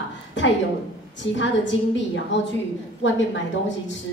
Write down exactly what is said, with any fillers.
太有其他的精力，然后去外面买东西吃。